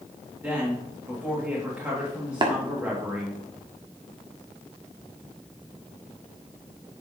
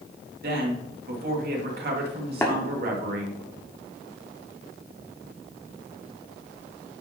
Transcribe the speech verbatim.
Then, before he had recovered from his somber reverie,